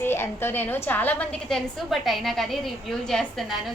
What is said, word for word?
ఎంతో నేను చాలా మందికి తెలుసు, బట్ అయినా కానీ రివ్యూలు చేస్తున్నాను.